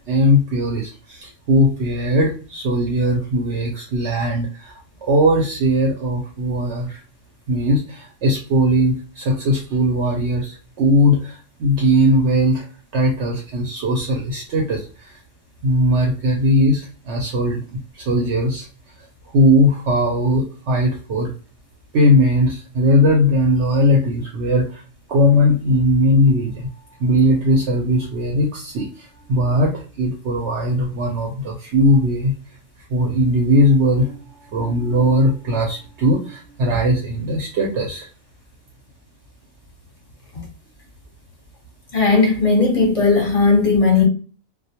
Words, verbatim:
emperors who paid soldier wages, land, or share of war means spoiling successful warriors could gain wealth, titles, and social status. Mercenaries are sol- soldiers who fou- fight for payments rather than loyalties were common in many regions. Military service were risky, but it provided one of the few ways for individuals from lower class to rise in the status. And many people earn the money